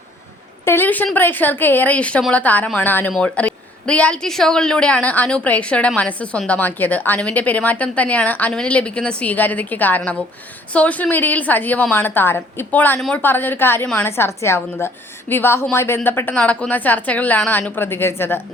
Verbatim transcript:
Television പ്രേക്ഷകർക്ക് ഏറെ ഇഷ്ടമുള്ള താരമാണ് അനുമോൾ. റിയാലിറ്റി ഷോകളിലൂടെയാണ് അനു പ്രേക്ഷകരുടെ മനസ്സ് സ്വന്തമാക്കിയത്. അനുവിൻ്റെ പെരുമാറ്റം തന്നെയാണ് അനുവിന് ലഭിക്കുന്ന സ്വീകാര്യതയ്ക്ക് കാരണവും. സോഷ്യൽ മീഡിയയിൽ സജീവമാണ് താരം. ഇപ്പോൾ അനുമോൾ പറഞ്ഞൊരു കാര്യമാണ് ചർച്ചയാവുന്നത്. വിവാഹവുമായി ബന്ധപ്പെട്ട് നടക്കുന്ന ചർച്ചകളിലാണ് അനു പ്രതികരിച്ചത്.